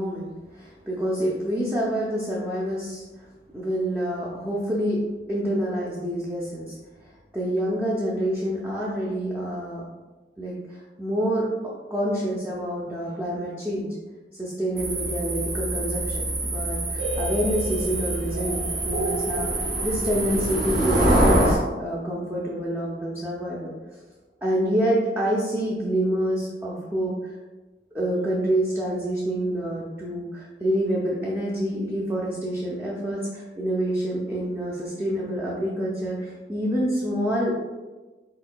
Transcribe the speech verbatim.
moment, because if we survive, the survivors will uh, hopefully internalize these lessons. The younger generation are ready, uh, like more conscious about uh, climate change, sustainability, and ethical consumption. But awareness isn't always enough. Humans have this tendency to prioritize uh, comfort over long-term survival. And yet, I see glimmers of hope. Uh, countries transitioning uh, to renewable energy, reforestation efforts, innovation in uh, sustainable agriculture, even small